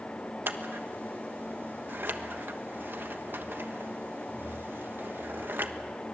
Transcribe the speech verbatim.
(no speech)